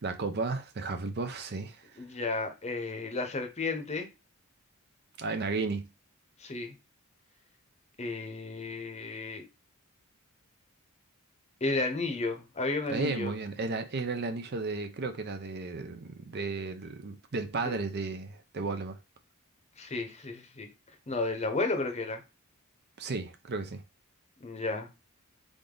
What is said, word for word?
La copa de Hufflepuff, sí. Ya, eh, la serpiente, Ay, Nagini. sí. Eh, el anillo, había un Bien, muy anillo. bien. Era, era el anillo de, creo que era de, del del padre de, de Voldemort. Sí, sí, sí, sí. No, del abuelo creo que era. Sí, creo que sí. Ya.